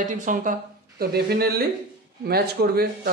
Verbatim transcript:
Positive সংখ্যা, তো definitely match করবে।